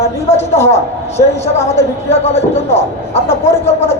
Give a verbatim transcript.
নির্বাচিত হন, সেই হিসাবে আমাদের ভিক্টোরিয়া কলেজের জন্য আপনার পরিকল্পনা